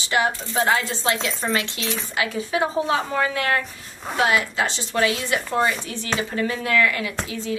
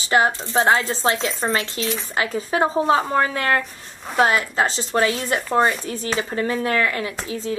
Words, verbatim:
up, but I just like it for my keys. I could fit a whole lot more in there, but that's just what I use it for. It's easy to put them in there, and it's easy